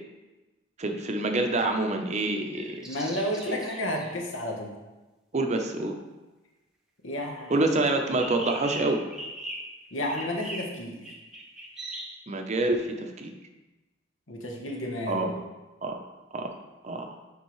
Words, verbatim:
في في المجال ده عموما ايه؟ ما انا لو قلت لك حاجه هتكس على طول. قول بس قول يعني قول بس ما ما توضحهاش قوي. يعني مجال فيه تفكير، مجال فيه تفكير وتشغيل دماغ. اه اه اه اه